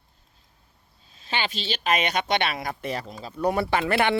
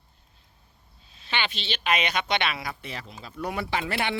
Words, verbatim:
ถ้า พี เอส ไอ ครับก็ดังครับแต่ผมกับลมมันปั่นไม่ทัน